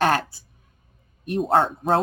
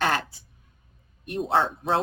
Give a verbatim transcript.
at you are growing